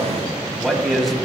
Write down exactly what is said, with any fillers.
What is